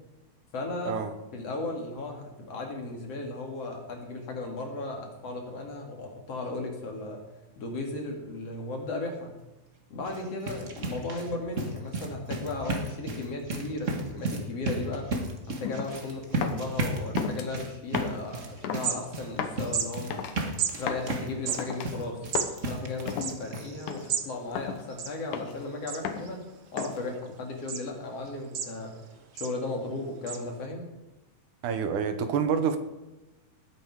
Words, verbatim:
فانا اه. في الاول اللي هو هتبقى عادي بالنسبه لي، اللي هو حد يجيب الحاجه من بره ادفع له ثمنها واحطها على اوليكس ولا دوبيزل وابدا ابيعها. بعد كده الموضوع يكبر مني، يعني مثلا هحتاج بقى اروح اشتري كميات كبيره، الكميات الكبيره دي بقى هحتاج انا اكون مصنعها، والحاجه اللي انا بشتريها اشتريها على احسن مستوى، اللي هو مش رايح اجيب لي الحاجه دي خلاص، انا حاجه انا اكون مفرقيها وتطلع معايا احسن حاجه، علشان لما اجي ابيعها هنا اعرف ابيعها، محدش يقول لي لا يا معلم انت الشغل ده مضروب والكلام ده، فاهم؟ ايوه ايوه، تكون برضو